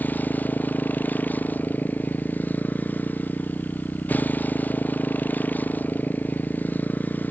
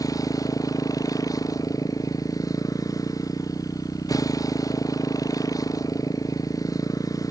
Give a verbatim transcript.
(no speech)